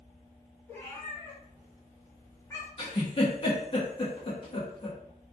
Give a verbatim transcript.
(no speech)